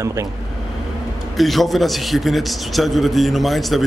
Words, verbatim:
im Ring? Ich hoffe, dass ich, ich bin jetzt zurzeit wieder die Nummer eins der Welt.